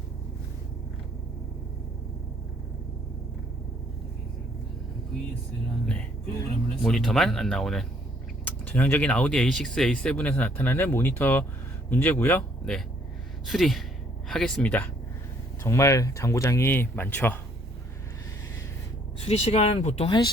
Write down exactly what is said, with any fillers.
네, 모니터만 안 나오는 전형적인 아우디 에이 식스, 에이 세븐에서 나타나는 모니터 문제고요. 네, 수리하겠습니다. 정말 잔고장이 많죠. 수리 시간 보통 한